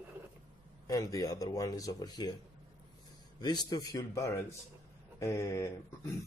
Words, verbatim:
and the other one is over here. These two fuel barrels uh,